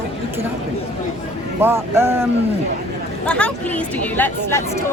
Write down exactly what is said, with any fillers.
It can happen. But um. But how pleased are you? Let's let's talk.